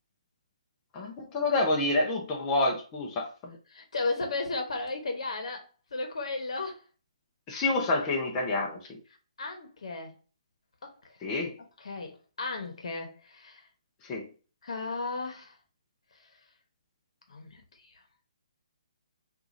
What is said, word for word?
Ah, te lo devo dire, tutto vuoi, scusa. Cioè, vuoi sapere se è una parola italiana? Solo quello? Si usa anche in italiano, sì. Anche. Ok, Sì, ok, anche. sì. Ca... Oh mio Dio.